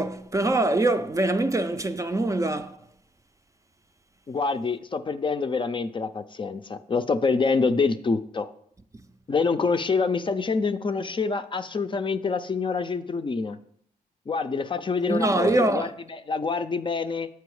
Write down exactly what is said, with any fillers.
Però io veramente non c'entro nulla. Guardi, sto perdendo veramente la pazienza, la sto perdendo del tutto. Lei non conosceva, mi sta dicendo che non conosceva assolutamente la signora Geltrudina. Guardi, le faccio vedere una no, cosa, io... la, guardi be- la guardi bene,